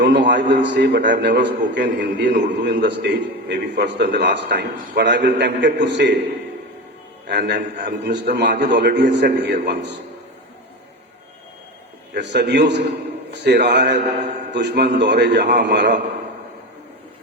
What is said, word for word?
I don't know how I will say, but I have never spoken Hindi and Urdu in the stage, maybe first and the last time. But I will tempted to say, and, and, and Mister Majid already has said here once, that सदियों से रहा है दुश्मन दौरे जहां हमारा,